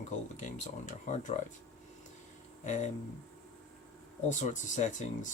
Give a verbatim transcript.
all the games on your hard drive. Um, all sorts of settings,